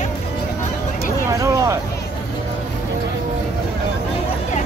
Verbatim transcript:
Ủa ngoài đâu rồi?